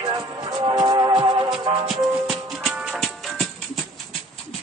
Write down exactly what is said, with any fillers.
(no speech)